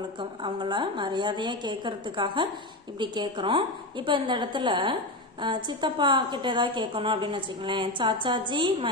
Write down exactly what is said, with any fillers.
அவங்கள மரியாதையா கேட்கறதுக்காக இப்படி கேட்கிறோம். இப்ப இந்த இடத்துல சித்தப்பா கிட்ட ஏதாவது கேட்கணும் அப்படின்னு வச்சுக்கங்களேன். சாச்சாஜி